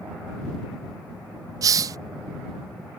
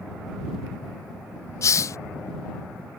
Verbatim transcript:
(no speech)